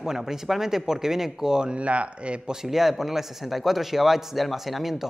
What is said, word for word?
Bueno, principalmente porque viene con la eh, posibilidad de ponerle sesenta y cuatro gigabytes de almacenamiento